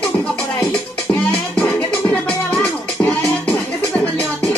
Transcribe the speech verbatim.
tumba por ahí. ¿Qué? ¿Qué tú miras para allá abajo? ¿Qué? ¿Qué se te perdió a ti?